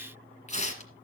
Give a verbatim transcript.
(no speech)